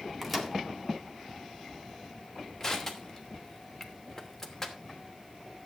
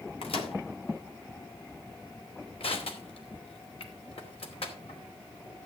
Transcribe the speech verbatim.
(no speech)